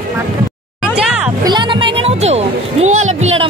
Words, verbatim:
पिला ना मैं पिला